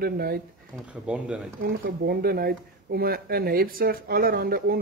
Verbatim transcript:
ongebondenheid, ongebondenheid om 'n hebsug allerhande